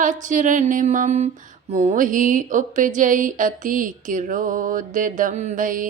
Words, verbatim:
आचरण मम मोहि उपजई अति क्रोध दंभई।